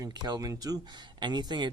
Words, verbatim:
Kelvin to anything it